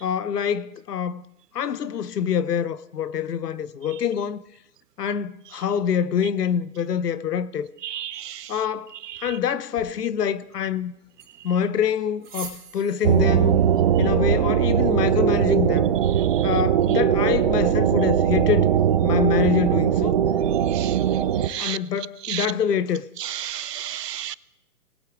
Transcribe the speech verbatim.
Uh, like uh, I'm supposed to be aware of what everyone is working on and how they are doing and whether they are productive. Uh, and that's why I feel like I'm monitoring or policing them in a way, or even micromanaging them. Uh, that I myself would have hated my manager doing so. I mean, but that's the way it is.